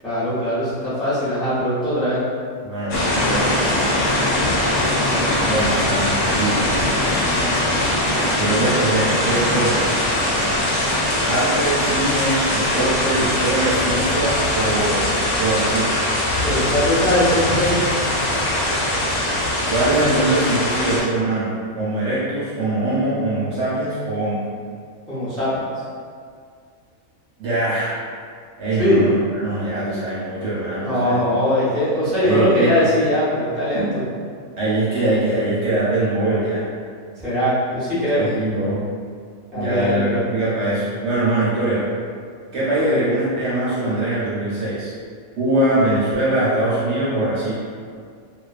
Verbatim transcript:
Claro, claro, eso está fácil, ajá, pero autodrive. Bueno, bueno, tranquilo. Yo voy a poner estos árboles, líneas y cortes de todas las muestras o, o así. Pero tal vez a veces ¿cuál es la mejor definición de ser humano? ¿Homo erectus, homo homo, homo sapiens o Homo sapiens. ya? Ey, Sí. no, no, no, ya tú sabes mucho, hermano, o sea, No, es que- o sea, yo no lo quería eh, decir ya, pero está esto. ahí es que hay que, hay que darte el móvil ya. Será, yo sí creo. Sí, bro. Ya, Dale, ya dale. lo aplica para eso. Bueno, hermano, historia. ¿Qué país agregó una estrella más a su bandera en el dos mil seis? ¿Cuba, Venezuela, Estados Unidos o Brasil?